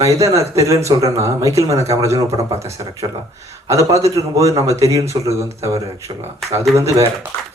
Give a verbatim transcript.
நான் எதை எனக்கு தெரியலன்னு சொல்கிறேன்னா, மைக்கேல் மேன் காமராஜன் ஒரு படம் பார்த்தேன் சார். ஆக்சுவலாக அதை பார்த்துட்டு இருக்கும்போது நம்ம தெரியும்னு சொல்கிறது வந்து தவறு. ஆக்சுவலாக அது வந்து வேறு.